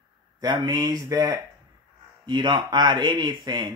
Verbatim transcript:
that means that you don't add anything.